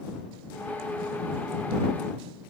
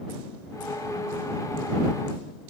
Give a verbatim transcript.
(no speech)